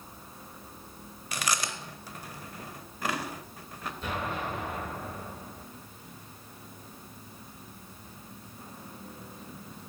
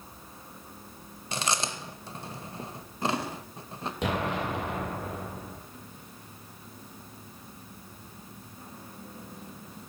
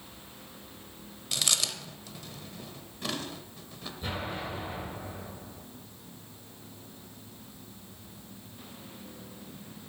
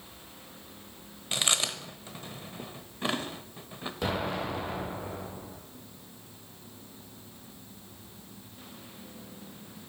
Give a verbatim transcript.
(no speech)